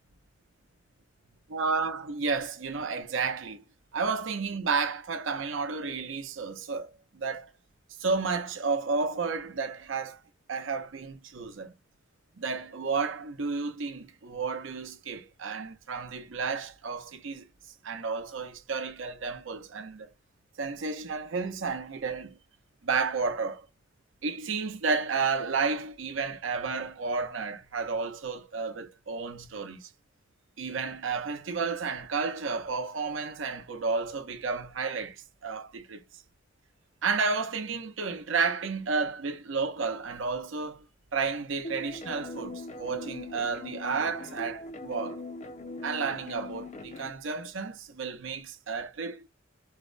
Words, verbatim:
Uh, yes, you know, exactly. I was thinking back for Tamil Nadu really so, so that so much of offered that has I have been chosen. That what do you think? What do you skip? And from the blast of cities and also historical temples and sensational hills and hidden backwater. It seems that uh, life, even ever cornered, has also uh, with own stories. Even uh, festivals and culture, performance, and could also become highlights of the trips. And I was thinking to interacting uh, with local and also trying the traditional foods, watching uh, the arts at work, and learning about the consumptions will makes a trip